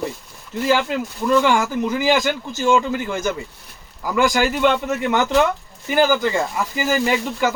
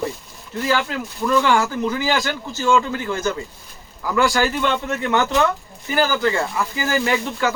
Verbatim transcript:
যদি আপনি পনেরো গ্রাম হাতে মুঠে নিয়ে আসেন কুচি অটোমেটিক হয়ে যাবে। আমরা সাই দিব আপনাদেরকে মাত্র তিন হাজার টাকা। আজকে যে মেঘদূত